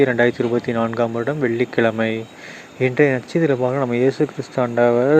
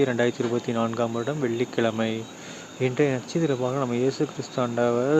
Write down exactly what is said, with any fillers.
இரண்டாயிரத்தி இருபத்தி நான்காம் வருடம் வெள்ளிக்கிழமை. இன்றைய நற்செய்தியில் பார்க்க நம்ம இயேசு கிறிஸ்து ஆண்டவர்